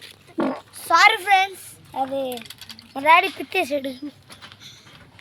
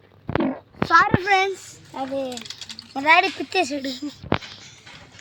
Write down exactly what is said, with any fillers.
Sorry friends, అది మా daddy పిచ్చేసాడు.